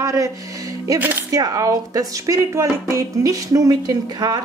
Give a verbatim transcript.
Ihr wisst ja auch, dass Spiritualität nicht nur mit den Karten